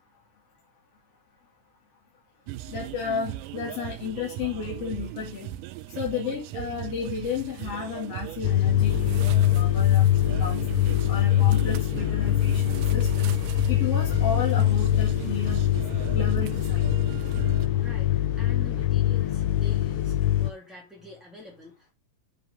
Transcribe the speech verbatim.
That uh, that's an interesting way to look at it. So they didn't uh, they didn't have a massive energy grid or a cloud or a complex federalization system. It was all about the clear, clever design. Right, and the materials they used were rapidly available.